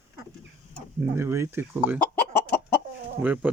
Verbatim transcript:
не вийти, коли випаде.